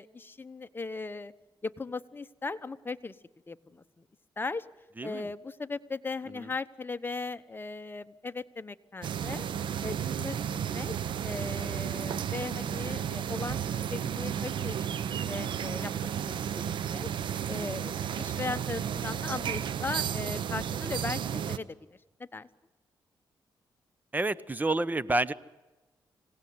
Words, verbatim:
işin, eee, yapılmasını ister ama kaliteli şekilde yapılmasını ister. Değil mi? Eee, bu sebeple de, Hı hani, hı. her talebe, eee, evet demektense, eee, dinlemek, eee, ve, hani, eee, olan fikirlerini kaliteli bir şekilde, eee, yapmak istediklerini, eee, işveren tarafından da anlayışla, eee, karşılanır ve belki de sevedebilir. Ne dersin? Evet, güzel olabilir. Bence